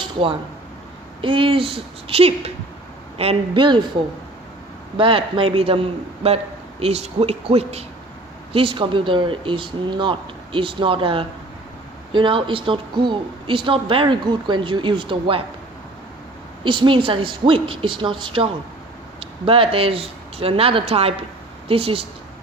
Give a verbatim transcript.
one is cheap and beautiful, but maybe the but is quick. This computer is not is not a you know it's not good. It's not very good when you use the web. It means that it's weak. It's not strong. But there's another type. This is